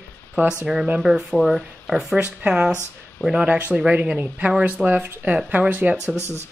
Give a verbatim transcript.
class. And remember, for our first pass, we're not actually writing any powers left, uh, powers yet, so this is